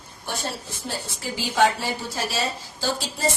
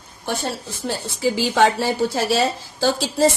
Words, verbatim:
question उसमें उसके B part में पूछा गया है, तो कितने